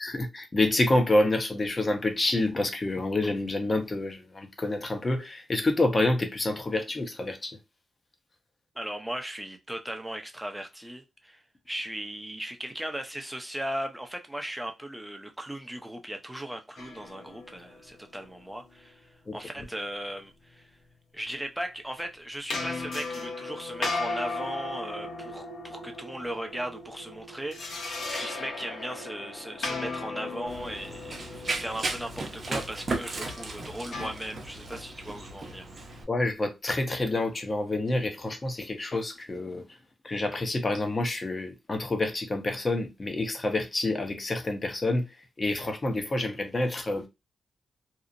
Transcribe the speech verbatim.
Mais tu sais quoi, on peut revenir sur des choses un peu chill parce que en vrai j'aime j'aime bien te, j'ai envie de te connaître un peu. Est-ce que toi par exemple t'es plus introverti ou extraverti? Alors moi, je suis totalement extraverti. Je suis, je suis quelqu'un d'assez sociable. En fait, moi, je suis un peu le, le clown du groupe. Il y a toujours un clown dans un groupe. euh, C'est totalement moi. En Ok. fait, euh, je dirais pas que... En fait, je suis pas ce mec qui veut toujours se mettre en avant euh, pour, pour que tout le monde le regarde ou pour se montrer. Je suis ce mec qui aime bien se, se- se mettre en avant et faire un peu n'importe quoi parce que je me trouve drôle moi-même. Je sais pas si tu vois où je veux en venir. Ouais, je vois très très bien où tu vas en venir et franchement c'est quelque chose que, que j'apprécie. Par exemple, moi je suis introverti comme personne, mais extraverti avec certaines personnes. Et franchement, des fois j'aimerais bien être euh,